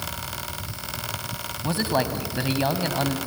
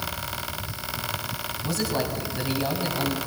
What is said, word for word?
Was it likely that a young and un